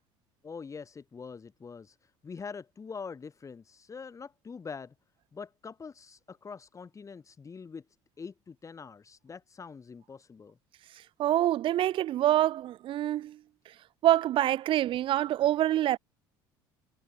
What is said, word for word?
Oh, yes, it was, it was. We had a two hour difference. Uh, not too bad, but couples across continents deal with eight to ten hours. That sounds impossible. Oh, they make it work, mm, work by craving out overlap.